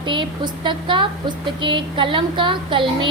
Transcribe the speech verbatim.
पे पुस्तक का, पुस्तके कलम का, कलमे